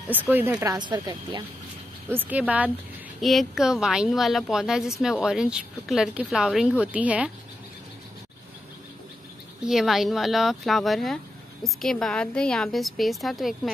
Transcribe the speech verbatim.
उसको इधर ट्रांसफ़र कर दिया। उसके बाद ये एक वाइन वाला पौधा है जिसमें ऑरेंज कलर की फ्लावरिंग होती है, ये वाइन वाला फ्लावर है। उसके बाद यहाँ पे स्पेस था तो एक